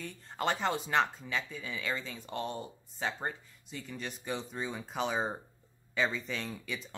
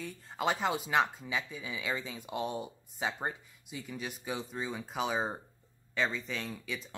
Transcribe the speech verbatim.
I like how it's not connected and everything is all separate. So you can just go through and color everything its